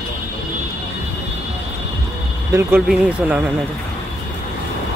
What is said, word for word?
बिल्कुल भी नहीं सुना मैंने तो।